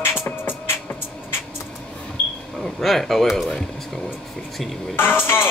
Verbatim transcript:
All right. Oh wait, wait, wait. Let's go wait. Continue with it.